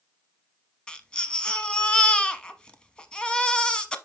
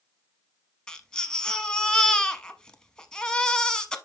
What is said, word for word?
(no speech)